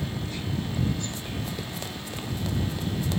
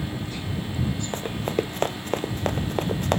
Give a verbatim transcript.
(no speech)